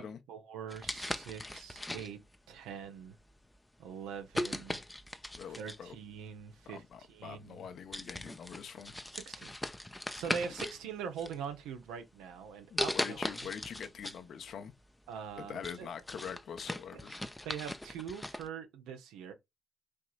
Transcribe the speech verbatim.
four, six, eight, ten, eleven, thirteen, fifteen. I have no idea where you're getting these numbers from. sixteen. So they have sixteen they're holding on to right now. And where did you where did you get these numbers from? Uh, that, that is not correct whatsoever. They have two for this year.